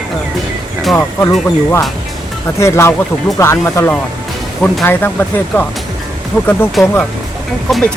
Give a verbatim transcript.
ก็ก็รู้กันอยู่ว่าประเทศเราก็ถูกลุกลานมาตลอดคนไทยทั้งประเทศก็พูดกันตรงๆก็ก็ไม่